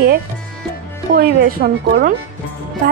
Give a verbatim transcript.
পরিবেশন করুন।